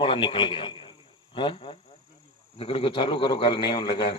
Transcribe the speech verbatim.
निकल गया। हाँ निकल के चालू करो, कल नहीं लगा।